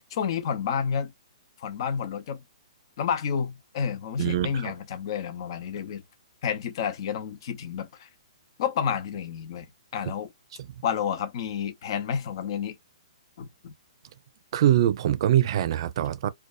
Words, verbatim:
ช่วงนี้ผ่อนบ้านก็ผ่อนบ้านผ่อนรถก็ลำบากอยู่เออเพราะว่าอืมไม่มีงานประจำด้วยแล้วประมาณนี้ด้วยเว้ยแผนทริปแต่ละทีก็ต้องคิดถึงแบบก็ประมาณที่ตัวเองมีด้วยอ่าแล้ววาโลอะครับมีแผนไหมสองสามเดือนนี้คือผมก็มีแผนนะครับแต่ว่าตอน